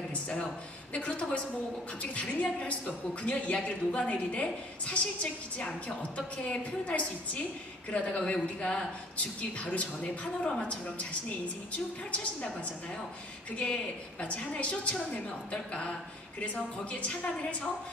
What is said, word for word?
됐어요. 근데 그렇다고 해서 뭐 갑자기 다른 이야기를 할 수도 없고 그녀 이야기를 녹아내리되 사실적이지 않게 어떻게 표현할 수 있지? 그러다가 왜 우리가 죽기 바로 전에 파노라마처럼 자신의 인생이 쭉 펼쳐진다고 하잖아요. 그게 마치 하나의 쇼처럼 되면 어떨까? 그래서 거기에 착안을 해서